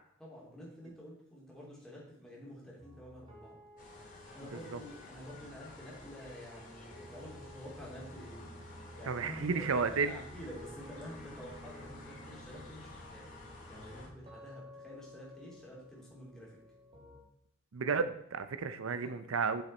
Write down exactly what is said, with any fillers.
طبعا ونفس اللي انت قلته، انت برضه اشتغلت في مجالين مختلفين تماما عن بعض. بالظبط. انا برضه نقلت نقله يعني كنت اول مش متوقع نقلت ايه. طب احكي لي، شوقتني. احكي لك بس انت لما توقعت اشتغلت ايه؟ يعني رحت بتاع دهب، تخيل اشتغلت ايه؟ اشتغلت مصمم جرافيك. بجد على فكره الشغلانه دي ممتعه قوي.